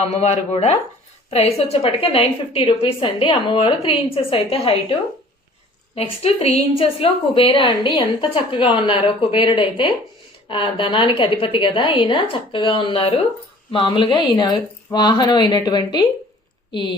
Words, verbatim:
అమ్మవారు కూడా price వచ్చేప్పటికే nine fifty rupees అండి. అమ్మవారు త్రీ ఇంచెస్ అయితే హైట్. నెక్స్ట్ త్రీ ఇంచెస్ లో కుబేర అండి. ఎంత చక్కగా ఉన్నారో కుబేరుడు అయితే, ధనానికి అధిపతి కదా ఈయన, చక్కగా ఉన్నారు. మామూలుగా ఈయన వాహనం అయినటువంటి ఈ